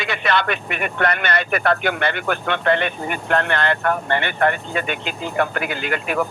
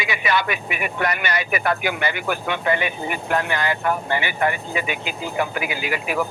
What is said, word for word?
तरीके से आप इस बिजनेस प्लान में आए थे साथियों, मैं भी कुछ समय पहले इस बिजनेस प्लान में आया था। मैंने सारी चीजें देखी थी, कंपनी की लीगलिटी को